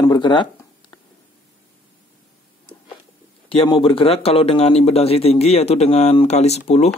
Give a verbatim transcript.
bergerak. Dia mau bergerak kalau dengan impedansi tinggi, yaitu dengan kali sepuluh.